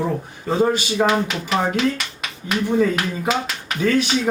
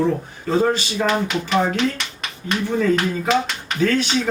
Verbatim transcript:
여덟 시간 곱하기 이분의 일이니까 네 시간